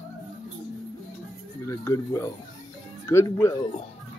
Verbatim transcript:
Look at Goodwill. Goodwill.